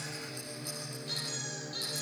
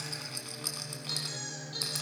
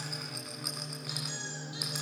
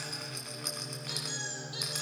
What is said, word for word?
(no speech)